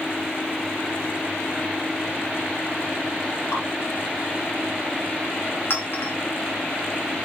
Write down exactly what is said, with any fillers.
(no speech)